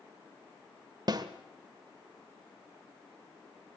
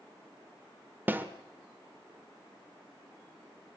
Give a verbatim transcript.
(no speech)